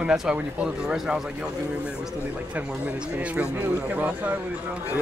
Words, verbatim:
And that's why when you pulled up to the restaurant, I was like, yo, give me a minute. We still need like ten more minutes to finish filming. What's up, bro?